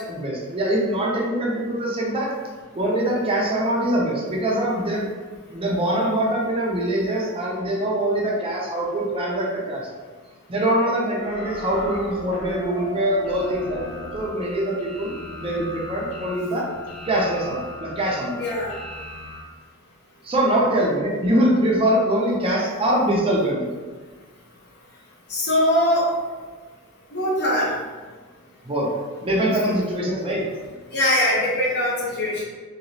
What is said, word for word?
best. Yeah, if not technical people will say that only the cash amount is the best because of the they born and brought up in a villages and they know only the cash, how to transact the cash. They don't know the technologies, how to use phone pay, Google pay, those things. So many of the people they will prefer only the cashless amount, the cash amount. Yeah. So now tell me, you will prefer only cash or digital payment? So both are. Both. Depends on the situation, right? Yeah, yeah, depends on situation.